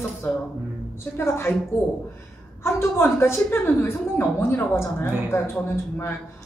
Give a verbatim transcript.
있었어요. 음. 실패가 다 있고 한두 번, 그러니까 실패는 왜 성공의 어머니라고 하잖아요. 네. 그러니까 저는 정말